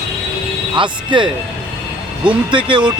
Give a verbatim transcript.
আজকে ঘুম থেকে উঠে